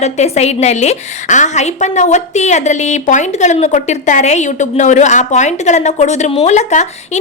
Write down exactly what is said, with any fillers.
ಬರುತ್ತೆ ಸೈಡ್ ನಲ್ಲಿ ಆ ಹೈಪ್ ಅನ್ನ ಒತ್ತಿ ಅದರಲ್ಲಿ ಪಾಯಿಂಟ್ ಗಳನ್ನು ಕೊಟ್ಟಿರ್ತಾರೆ ಯೂಟ್ಯೂಬ್ ನವರು. ಆ ಪಾಯಿಂಟ್ ಗಳನ್ನ ಕೊಡುವುದ್ರ ಮೂಲಕ